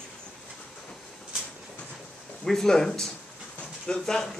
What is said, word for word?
we've learnt that that